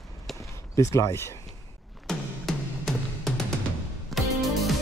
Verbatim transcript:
Bis gleich.